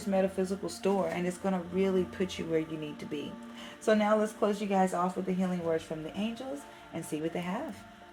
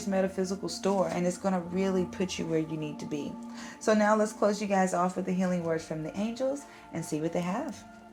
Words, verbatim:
metaphysical store, and it's going to really put you where you need to be. So now let's close you guys off with the healing words from the angels and see what they have.